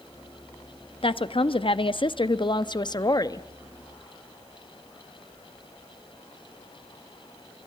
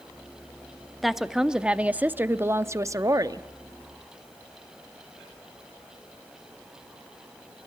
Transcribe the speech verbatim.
That's what comes of having a sister who belongs to a sorority.